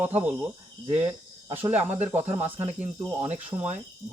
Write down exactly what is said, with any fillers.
কথা বলবো যে আসলে আমাদের কথার মাঝখানে কিন্তু অনেক সময়